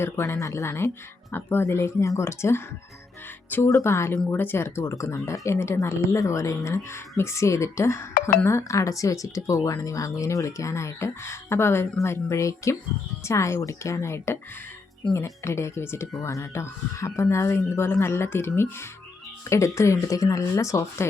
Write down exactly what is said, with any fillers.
ചേർക്കുകയാണെങ്കിൽ നല്ലതാണ്. അപ്പോൾ അതിലേക്ക് ഞാൻ കുറച്ച് ചൂട് പാലും കൂടെ ചേർത്ത് കൊടുക്കുന്നുണ്ട്. എന്നിട്ട് നല്ലതുപോലെ ഇങ്ങനെ മിക്സ് ചെയ്തിട്ട് ഒന്ന് അടച്ച് വെച്ചിട്ട് പോവുകയാണ് നീ വാങ്ങുവിനെ വിളിക്കാനായിട്ട്. അപ്പോൾ അവർ വരുമ്പോഴേക്കും ചായ കുടിക്കാനായിട്ട് ഇങ്ങനെ റെഡിയാക്കി വെച്ചിട്ട് പോവുകയാണ് കേട്ടോ. അപ്പോൾ അത് ഇതുപോലെ നല്ല തിരുമ്മി എടുത്ത് കഴിയുമ്പോഴത്തേക്ക് നല്ല സോഫ്റ്റായി